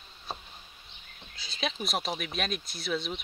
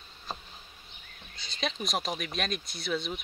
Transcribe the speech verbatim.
J'espère que vous entendez bien les petits oiseaux.